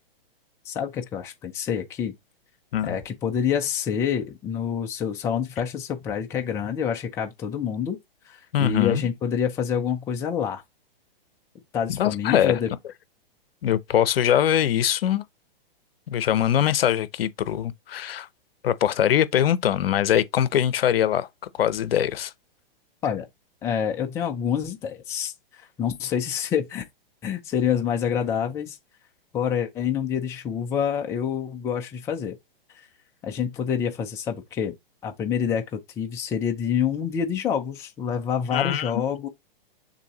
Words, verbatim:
Sabe o que é que eu acho? Pensei aqui? Hum. É que poderia ser no seu salão de festa do seu prédio, que é grande, eu acho que cabe todo mundo, e a Uhum. gente poderia fazer alguma coisa lá. Tá Tá disponível? De- certo. Eu posso já ver isso. Eu já mando uma mensagem aqui pro, pra portaria perguntando. Mas aí como que a gente faria lá? Com as ideias? Olha, é, eu tenho algumas ideias. Não sei se se- seriam as mais agradáveis, porém, num dia de chuva, eu gosto de fazer. A gente poderia fazer, sabe o quê? A primeira ideia que eu tive seria de um dia de jogos, levar vários Hum. jogos.